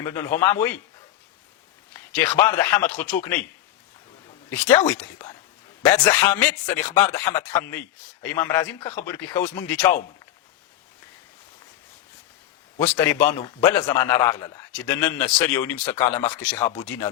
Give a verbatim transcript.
ابن الهمام وایي چې اخبار د حمد خو څوک نه وي، رښتیا وایي طالبان، باید زه حامد سم، اخبار د حمد هم نه وي. امام رازي هم که خبرې کوي ښه اوس موږ د چا ومنو. اوس طالبانو بله زمانه راغله چې د نن نه سر یو نیم څه کاله مخکې شهاب الدین